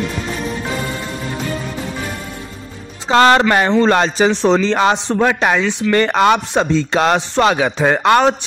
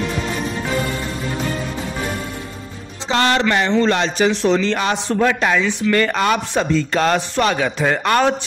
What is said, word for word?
नमस्कार, मैं हूं लालचंद सोनी। आज सुबह टाइम्स में आप सभी का स्वागत है। आओ